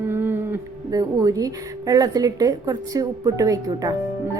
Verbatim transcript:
ഇത് ഊരി വെള്ളത്തിലിട്ട് കുറച്ച് ഉപ്പിട്ട് വെക്കും കേട്ടോ.